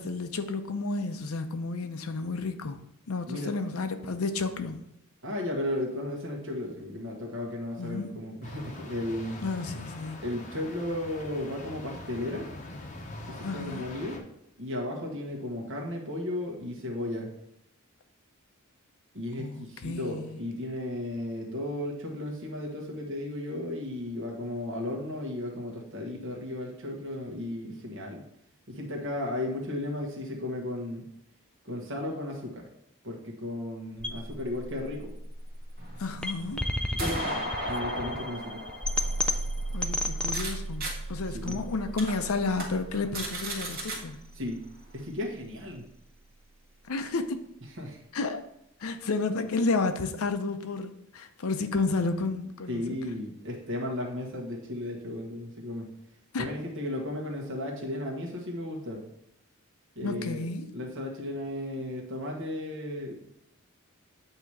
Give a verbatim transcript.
¿El de choclo cómo es? O sea, ¿cómo viene? Suena muy rico. Nosotros Mira, tenemos arepas de choclo. Ah, ya, pero no hacen el choclo, que me ha tocado que no saben Mm. cómo. El, Ah, sí, sí. el choclo va como pastelera, que se usa como Ajá. guía, y abajo tiene como carne, pollo y cebolla. Y es Ok. exquisito, y tiene todo el choclo encima de todo eso que te digo yo, y va como al horno, y va como tostadito arriba el choclo, y genial. Y gente acá, hay mucho dilema de si se come con, con sal o con azúcar, porque con azúcar igual queda rico. Ajá. Me gusta mucho con azúcar. Oye, qué curioso. O sea, es Sí, como una comida salada, pero que le puedes agregar azúcar. sí, es que queda genial. Se nota que el debate es arduo por, por si con sal o con, con azúcar. Sí, es tema en las mesas de Chile, de hecho, cuando se come. También hay gente que lo come con ensalada chilena, a mí eso sí me gusta. Ok. Eh, la ensalada chilena es tomate,